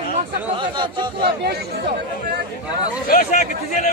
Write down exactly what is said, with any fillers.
Masa kokuda çıkıyor beş yüz.